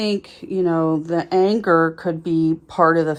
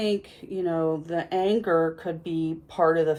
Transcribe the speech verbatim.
I think, you know, the anger could be part of the